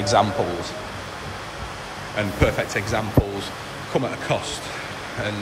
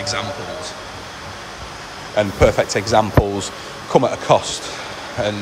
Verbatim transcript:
examples, and perfect examples come at a cost. And